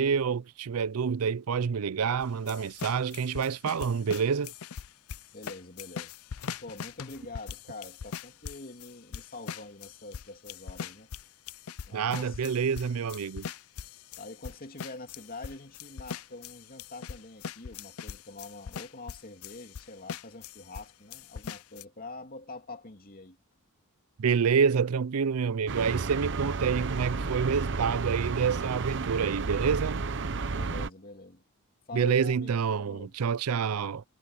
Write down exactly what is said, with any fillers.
ou que tiver dúvida aí, pode me ligar, mandar mensagem, que a gente vai se falando, beleza? Beleza, beleza. Pô, muito obrigado, cara. Tá sempre me, me salvando nessas, nessas horas, né? Mas, nada, beleza, meu amigo. Aí quando você estiver na cidade, a gente marca um jantar também aqui, alguma coisa, tomar uma, ou tomar uma cerveja, sei lá, fazer um churrasco, né? Alguma coisa pra botar o papo em dia aí. Beleza, tranquilo, meu amigo. Aí você me conta aí como é que foi o resultado aí dessa aventura aí, beleza? Beleza, beleza. Falou, Beleza, meu amigo. então. Tchau, tchau.